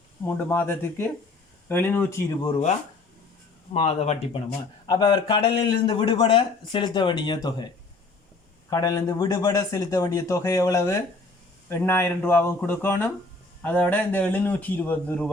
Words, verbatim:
மூன்று மாதத்துக்கு எழுநூற்றி இருபது ரூபா மாத வட்டி பணமா. அப்போ அவர் கடலிலிருந்து விடுபட செலுத்த வேண்டிய தொகை, கடலிலிருந்து விடுபட செலுத்த வேண்டிய தொகை எவ்வளவு? எண்ணாயிரம் ரூபாவும் கொடுக்கணும். அதோட இந்த எழுநூற்றி இருபது ரூபா